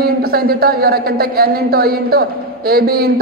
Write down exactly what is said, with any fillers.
into sin theta, here I can take n into I into A B into